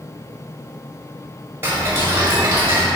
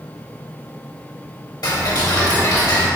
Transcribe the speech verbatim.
(no speech)